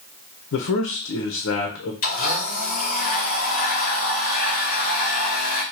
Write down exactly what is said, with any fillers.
The first is that